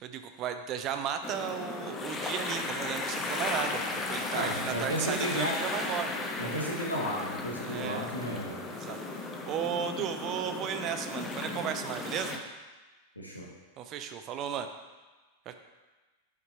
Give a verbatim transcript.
Eu digo, vai, já mata o, o dia ali, tá fazendo isso não mais nada. Depois tarde, da tarde sai do trampo e já vai embora. É, sabe? Ô, Du, vou, vou ir nessa, mano. Depois a gente conversa mais, beleza? Fechou. Então fechou. Falou, mano.